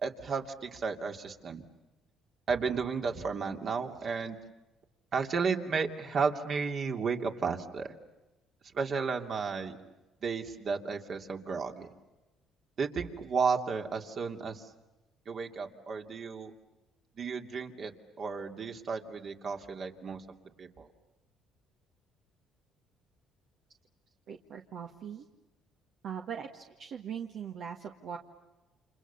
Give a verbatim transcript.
It helps kickstart our system. I've been doing that for a month now, and actually it may helps me wake up faster, especially on my days that I feel so groggy. Do you think water as soon as you wake up, or do you do you drink it, or do you start with a coffee like most of the people? Great for coffee. Uh, but I've switched to drinking glass of water